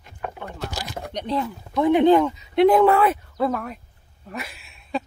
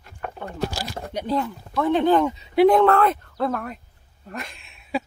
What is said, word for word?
Ôi mỏi, nè nè, ôi nè nè, nè nè mỏi, ôi mỏi, mỏi.